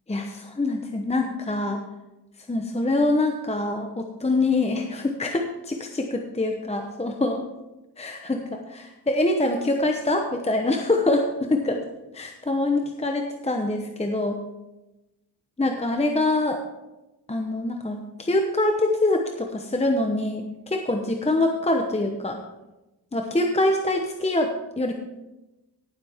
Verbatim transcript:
いや、そうなんですよ。なんか、そそれをなんか夫になんかチクチクっていうか、その、なんか「え、エニタイム休会した？」みたいな、なんか、たまに聞かれてたんですけど、なんかあれが、あの、なんか休会手続きとかするのに、結構時間がかかるというか、ま、休会したい月よより